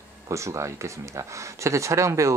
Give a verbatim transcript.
볼 수가 있겠습니다. 최대 차량 배우